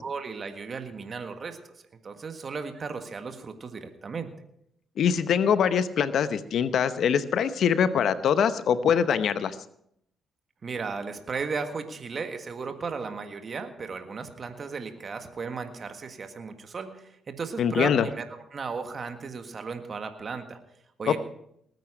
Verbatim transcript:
sol y la lluvia eliminan los restos, entonces solo evita rociar los frutos directamente. Y si tengo varias plantas distintas, ¿el spray sirve para todas o puede dañarlas? Mira, el spray de ajo y chile es seguro para la mayoría, pero algunas plantas delicadas pueden mancharse si hace mucho sol. Entonces prueba Entiendo. primero una hoja antes de usarlo en toda la planta. Oye, Ok.